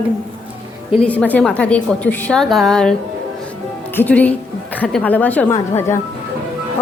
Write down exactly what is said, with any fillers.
ইলিশ মাছের মাথা দিয়ে কচুর শাক আর খিচুড়ি খেতে ভালোবাসো, আর মাছ ভাজা।